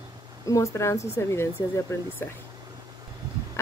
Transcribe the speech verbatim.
mostraran sus evidencias de aprendizaje.